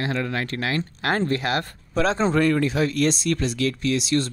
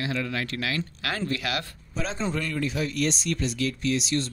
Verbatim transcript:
nine hundred ninety-nine, and we have Parakram twenty twenty-five E S C plus Gate P S Us